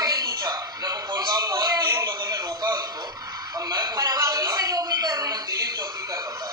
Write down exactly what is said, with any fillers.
पूछा जब खोलना हुआ तीन लोगों ने रोका उसको, अब मैं सहयोग नहीं कर रहे हैं, दिलीप चौकीदार बताया।